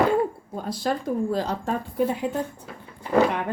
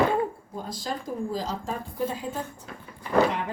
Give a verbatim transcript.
وقشرته وقطعته كده حتت مكعبات